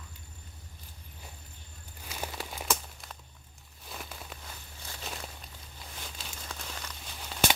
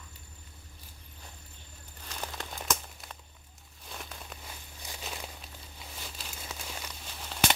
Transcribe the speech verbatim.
(no speech)